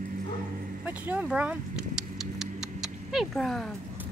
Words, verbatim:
What you doing, Brom? Hey, Brom.